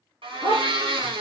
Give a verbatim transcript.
(no speech)